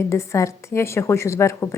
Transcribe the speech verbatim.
десерт. Я ще хочу зверху